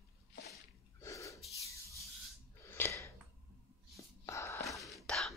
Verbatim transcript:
Да.